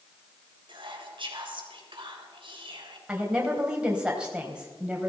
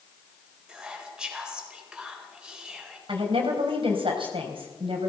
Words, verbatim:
You have just begun hearing. I had never believed in such things, never